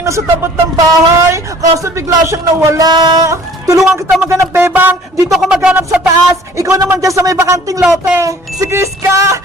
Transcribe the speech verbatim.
nasa tapat ng bahay, kaso bigla siyang nawala. Tulungan kita maghanap, Bebang. Dito ako maghanap sa taas. Ikaw naman dyan sa may bakanting lote. Sige, Iska!